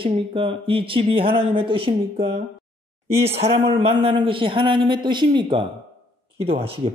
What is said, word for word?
뜻입니까? 이 집이 하나님의 뜻입니까? 이 사람을 만나는 것이 하나님의 뜻입니까? 기도하시기 바랍니다.